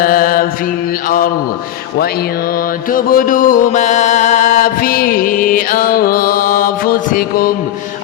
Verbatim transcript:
في الأرض وإن تبدوا ما في أنفسكم